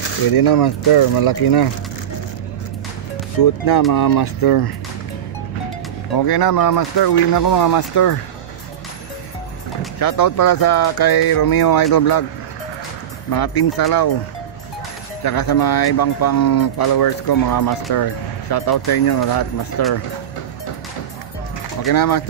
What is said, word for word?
Pwede na master, malaki na. Suot na mga master. Okay na mga master, uwi na ko mga master. Shoutout para sa kay Romeo Idol Vlog, mga Team Salaw, tsaka sa mga ibang pang followers ko mga master. Shoutout sa inyo lahat master. Okay na master.